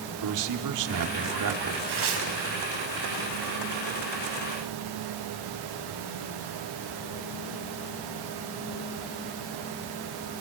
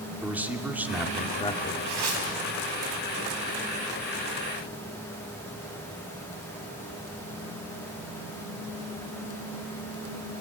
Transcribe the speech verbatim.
The receiver snapped correctly.